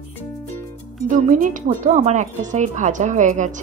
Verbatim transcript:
দু মিনিট মতো আমার একটা সাইড ভাজা হয়ে গেছে।